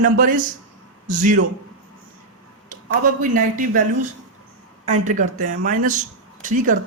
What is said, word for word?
Number is zero. तो अब आप कोई नेगेटिव वैल्यूज़ एंटर करते हैं, माइनस थ्री करते